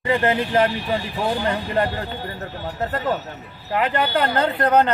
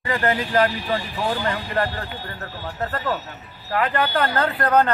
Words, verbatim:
दैनिक live news चौबीस मैं हूं जिला ब्यूरो सुरेंद्र कुमार। दर्शकों, कहा जाता नर सेवा